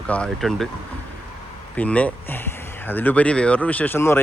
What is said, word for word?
ഒക്കെ ആയിട്ടുണ്ട്. പിന്നെ അതിലുപരി വേറൊരു വിശേഷം എന്ന് പറയുന്നത്